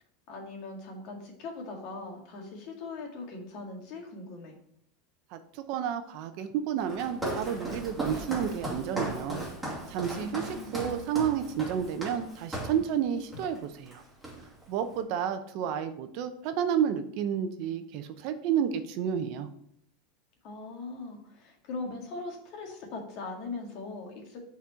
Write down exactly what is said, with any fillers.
아니면 잠깐 지켜보다가 다시 시도해도 괜찮은지 궁금해. 다투거나 과하게 흥분하면 바로 요리를 멈추는 게 안전해요. 잠시 휴식 후 상황이 진정되면 다시 천천히 시도해 보세요. 무엇보다 두 아이 모두 편안함을 느끼는지 계속 살피는 게 중요해요. 아, 그러면 서로 스트레스 받지 않으면서 익숙